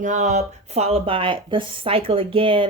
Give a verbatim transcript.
up, followed by the cycle again.